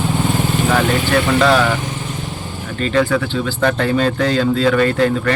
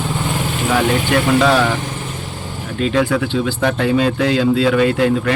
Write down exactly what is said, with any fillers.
ఇంకా లేట్ చేయకుండా డీటెయిల్స్ అయితే చూపిస్తా. టైం అయితే ఎనిమిది ఇరవై అయితే అయింది ఫ్రెండ్స్.